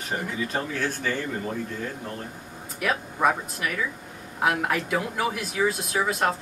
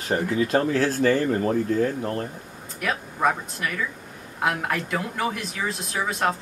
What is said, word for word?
So, can you tell me his name and what he did and all that? Yep, Robert Snyder. Um, I don't know his years of service off